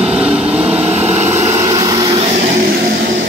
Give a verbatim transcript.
(no speech)